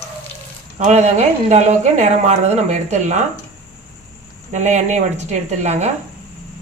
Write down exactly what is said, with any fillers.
அவ்வளோதாங்க. இந்த அளவுக்கு நிறம் மாறுறது நம்ம எடுத்துடலாம். நல்லா எண்ணெயை வடிச்சிட்டு எடுத்துடலாங்க.